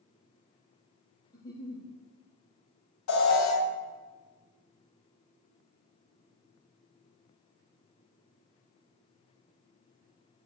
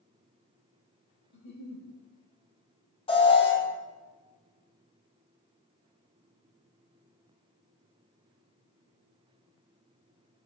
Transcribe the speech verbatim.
(no speech)